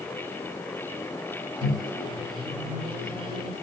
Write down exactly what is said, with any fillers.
(no speech)